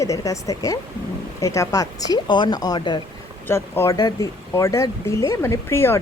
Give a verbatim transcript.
এদের কাছ থেকে এটা পাচ্ছি on order. Order the order দিলে মানে প্রি অর্ডার